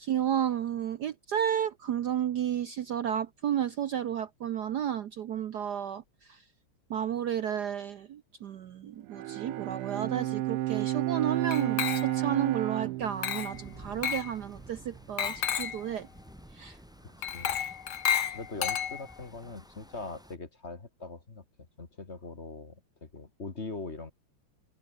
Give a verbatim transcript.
기왕 일제 강점기 시절의 아픔을 소재로 할 거면은 조금 더 마무리를 좀 뭐지 뭐라고 해야 되지 그렇게 쇼군 한 명 처치하는 걸로 할 게 아니라 좀 다르게 하면 어땠을까 싶기도 해. 그래도 연출 같은 거는 진짜 되게 잘 했다고 생각해. 전체적으로 되게 오디오 이런